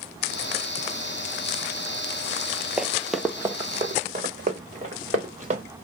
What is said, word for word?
(no speech)